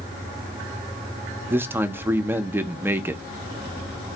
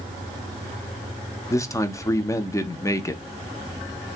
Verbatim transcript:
This time three men didn't make it.